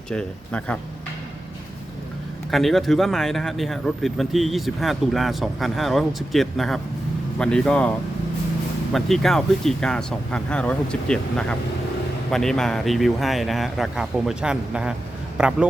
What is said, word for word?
เจนะครับคันนี้ก็ถือว่าใหม่นะฮะนี่ฮะรถผลิตวันที่ยี่สิบห้าตุลาสองพันห้าร้อยหกสิบเจ็ดนะครับวันนี้ก็วันที่เก้าพฤศจิกายนสองพันห้าร้อยหกสิบเจ็ดนะครับวันนี้มารีวิวให้นะฮะราคาโปรโมชั่นนะฮะปรับลง